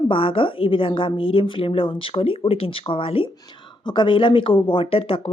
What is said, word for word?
బాగా ఈ విధంగా మీడియం ఫ్లేమ్లో ఉంచుకొని ఉడికించుకోవాలి. ఒకవేళ మీకు వాటర్ తక్కువ